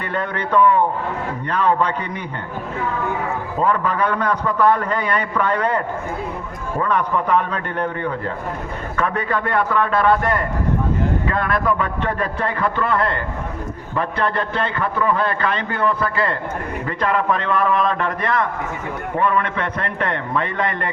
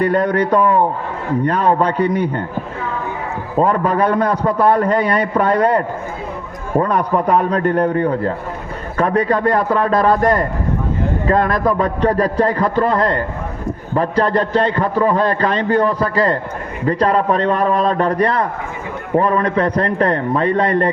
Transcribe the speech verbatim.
Delivery तो यहाँ बाकी नहीं है और बगल में अस्पताल है यहीं प्राइवेट उन अस्पताल में डिलीवरी हो जाए। कभी कभी अतरा डरा दे कहने तो बच्चा जच्चा ही खतरो है बच्चा जच्चा ही खतरो है कहीं भी हो सके बेचारा परिवार वाला डर जा और उन्हें पेशेंट है महिलाएं ले